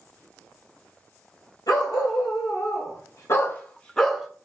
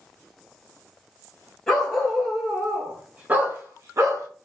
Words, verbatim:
(no speech)